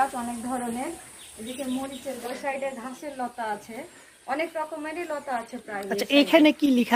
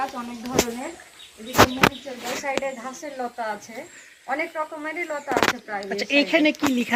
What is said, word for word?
অনেক ধরনের এদিকে মরিচের সাইডে ঘাসের লতা আছে, অনেক রকমেরই লতা আছে প্রায়। আচ্ছা, এখানে কি লেখা